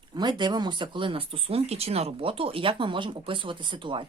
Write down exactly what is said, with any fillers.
Ми дивимося, коли на стосунки чи на роботу, і як ми можемо описувати ситуацію.